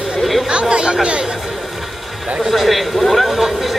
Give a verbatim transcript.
青がいいんじゃないですか。そしてご覧の